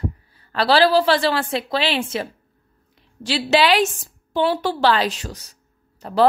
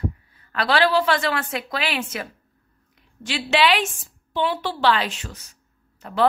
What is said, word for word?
Agora eu vou fazer uma sequência de dez pontos baixos, tá bom?